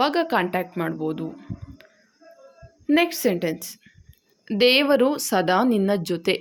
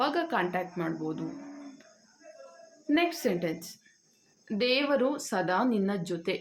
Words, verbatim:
ಆವಾಗ ಕಾಂಟ್ಯಾಕ್ಟ್ ಮಾಡ್ಬೋದು. Next sentence, ದೇವರು ಸದಾ ನಿನ್ನ ಜೊತೆ